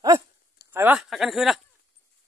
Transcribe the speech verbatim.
เฮ้ยใครวะใครกันคืนนะ